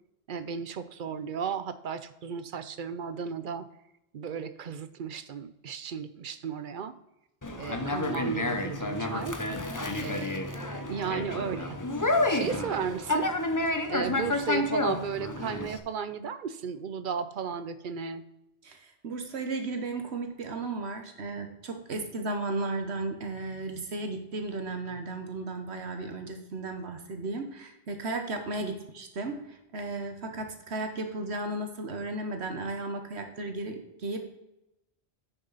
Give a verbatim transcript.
Eee, beni çok zorluyor. Hatta çok uzun saçlarımı Adana'da böyle kazıtmıştım. İş için gitmiştim oraya. Eee, I've never been married, so I've üç never ay. been anybody Yani öyle. Şeyi Really? sever I've misin? never been married either. It's Eee, my first Bursa'ya time falan too. böyle kaymaya falan gider misin? Uludağ, Palandöken'e? Bursa ile ilgili benim komik bir anım var. Eee, çok eski zamanlardan, eee, liseye gittiğim dönemlerden, bundan bayağı bir öncesinden bahsedeyim. Eee, kayak yapmaya gitmiştim. Eee, fakat kayak yapılacağını nasıl öğrenemeden ayağıma kayakları geri giyip